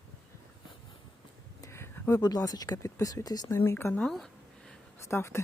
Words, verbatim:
Ви, будь ласка, підписуйтесь на мій канал, ставте